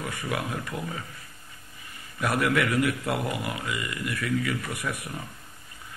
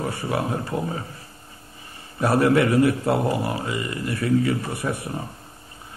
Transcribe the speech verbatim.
först vad han höll på med. Jag hade en väldigt nytta av honom i, i filmprocessen.